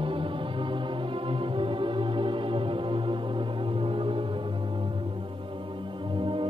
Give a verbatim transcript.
(no speech)